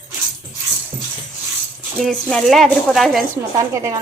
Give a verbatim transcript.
దీని స్మెల్ అదిరిపోతుంది ఫ్రెండ్స్. మొత్తానికి అయితే